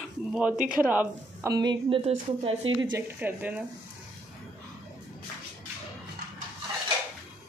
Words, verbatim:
बहुत ही ख़राब। अम्मी ने तो इसको कैसे ही रिजेक्ट कर देना।